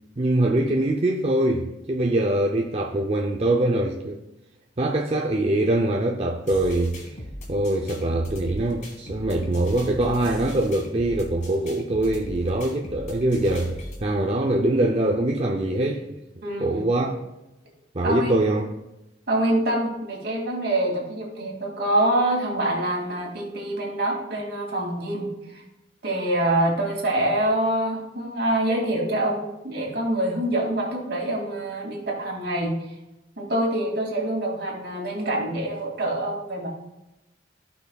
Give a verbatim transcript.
Nhưng mà đi trên lý thuyết thôi, chứ bây giờ đi tập một mình tôi với rồi phá cách sát ì ì ra ngoài đó tập rồi. Ôi thật là tôi nghĩ nó mệt mỏi quá, phải có ai nói động lực đi rồi còn cổ vũ tôi gì đó giúp đỡ, chứ bây giờ ra ngoài đó là đứng lên rồi không biết làm gì hết, Ừ. khổ quá. Bạn có Ông giúp tôi yên, không? ông yên tâm về cái vấn đề tập thể dục thì tôi có thằng bạn làm à, pê tê bên đó, bên à, phòng gym, thì à, tôi sẽ à, giới thiệu cho ông để có người hướng dẫn và thúc đẩy ông à, đi tập hàng ngày. Còn tôi thì tôi sẽ luôn đồng hành à, bên cạnh để hỗ trợ ông về mặt